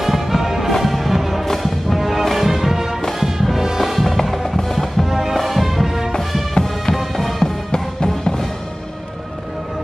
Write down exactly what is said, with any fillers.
(no speech)